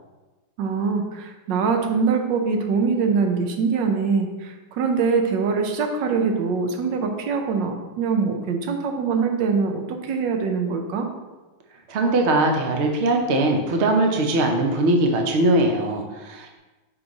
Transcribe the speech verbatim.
아, 나 전달법이 도움이 된다는 게 신기하네. 그런데 대화를 시작하려 해도 상대가 피하거나 그냥 뭐 괜찮다고만 할 때는 어떻게 해야 되는 걸까? 상대가 대화를 피할 땐 부담을 주지 않는 분위기가 중요해요.